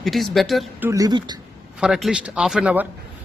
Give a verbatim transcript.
It is better to leave it for at least half an hour